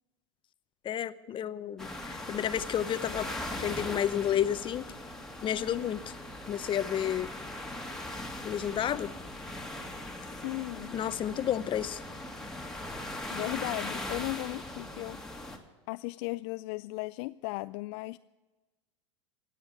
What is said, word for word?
É, eu. Primeira vez que eu ouvi, eu tava aprendendo mais inglês assim. Me ajudou muito. Comecei a ver legendado. Sim, Nossa, é muito bom pra isso. verdade. Eu não vou mentir que eu assisti as duas vezes legendado, mas